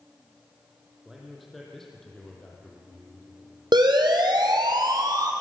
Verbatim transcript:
When do you expect this particular factor to be removed?